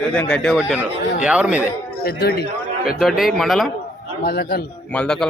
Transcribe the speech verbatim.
గట్టిగా కొట్టిండ్రు. ఎవరి మీది? పెద్దోటి. పెద్దోటి మండలం మల్దకల్. మల్దకల్